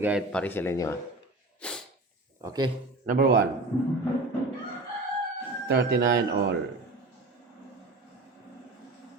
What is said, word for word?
Guide pare sila niyo. Okay, number one. thirty-nine all.